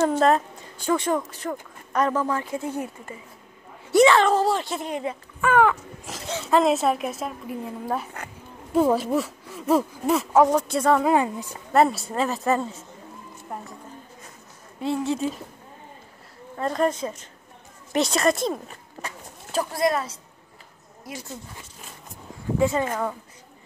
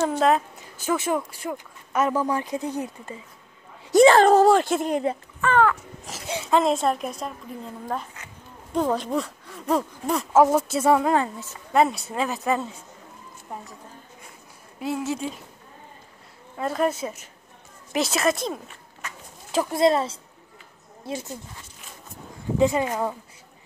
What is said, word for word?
Da çok çok çok araba markete girdi de. Yine araba markete girdi. Aa! Her neyse arkadaşlar, bugün yanımda bu var, bu bu bu Allah cezanı vermesin. Vermesin, evet vermesin. Bence de. Birinciydi. Arkadaşlar. Beşlik açayım mı? Çok güzel açtım. Yırtıldı. Desem ya.